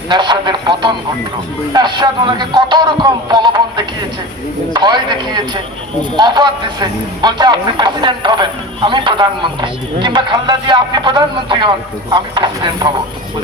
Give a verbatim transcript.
এরশাদের পতন ঘটল। এরশাদ ওনাকে কত রকম প্রলোভন দেখিয়েছে, ভয় দেখিয়েছে, অফার দিছে, বলছে আপনি প্রেসিডেন্ট হবেন, আমি প্রধানমন্ত্রী, কিংবা খালেদা জিয়া আপনি প্রধানমন্ত্রী হন, আমি প্রেসিডেন্ট হব।